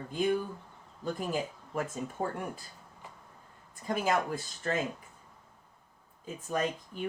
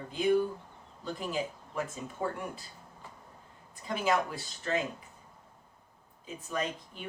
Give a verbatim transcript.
Review, looking at what's important. It's coming out with strength. It's like you